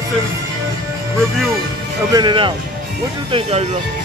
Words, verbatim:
review of In-N-Out. What do you think, Asia?